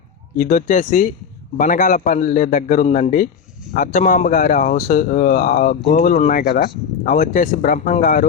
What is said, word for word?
ఇది వచ్చేసి బనగాలపల్లి దగ్గర ఉందండి. అచ్చమాంబ గారి హౌస్ గోవులు ఉన్నాయి కదా, అవి వచ్చేసి బ్రహ్మం గారు